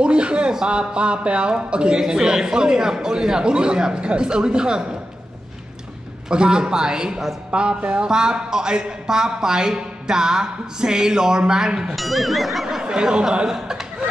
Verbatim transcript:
Only half. Pa pa bell. Okay, so only half. Only half. Only half. It's already half. Okay. Pa pai. Pa bell. Pa oh I pa pai da Sailor Man. Sailor Man.